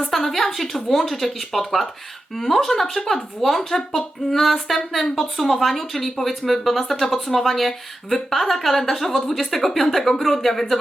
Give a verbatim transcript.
Zastanawiałam się, czy włączyć jakiś podkład. Może na przykład włączę pod, na następnym podsumowaniu, czyli powiedzmy, bo następne podsumowanie wypada kalendarzowo dwudziestego piątego grudnia, więc